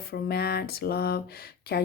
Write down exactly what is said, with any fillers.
romance, love,